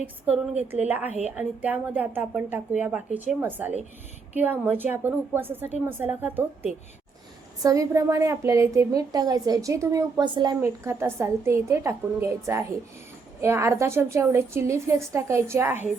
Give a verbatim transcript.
Mix करून घेतलेला आहे आणि त्यामध्ये आता आपण टाकूया बाकीचे मसाले किंवा मग जे आपण उपवासासाठी मसाला खातो ते. चवीप्रमाणे आपल्याला इथे मीठ टाकायचं आहे. जे तुम्ही उपवासाला मीठ खात असाल ते इथे टाकून घ्यायचं आहे. अर्धा चमचा एवढे चिली फ्लेक्स टाकायचे आहेत.